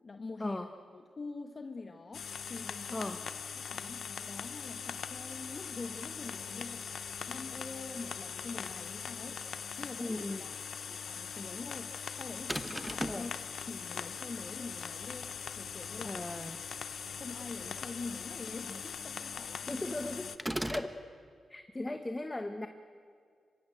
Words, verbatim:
động mùa hè, Ờ. đầu thu xuân gì đó thì mình có thể Ờ. chọn cái chuyến gì đó hay là chọn theo mức dùng cái mức du lịch như là năm euro một lần trên một ngày hay sao ấy. Nhưng mà Ừ, thường thì ừ. là chỉ khoảng một tiếng thôi. Sau đấy thì mình đặt Ờ. xe thì mình lấy xe mới thì mình lấy luôn. Kiểu kiểu như là À. không ai lấy xe đi mấy ngày luôn. Chị thấy chị thấy là đặt